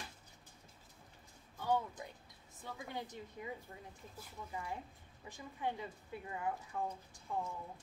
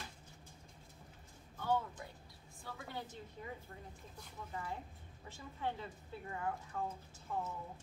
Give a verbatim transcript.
All right, so what we're going to do here is we're going to take this little guy. We're just going to kind of figure out how tall